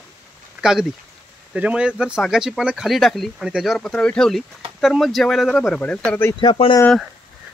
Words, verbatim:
कागदी, त्याच्यामुळे जर सागाची पानं खाली टाकली आणि त्याच्यावर पत्रावळी ठेवली तर मग जेवायला जरा बरं पडेल. तर आता इथे आपण